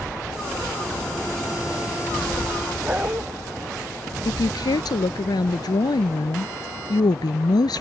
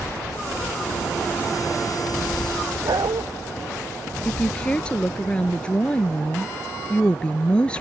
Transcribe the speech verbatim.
If you care to look around the drawing room, you will be most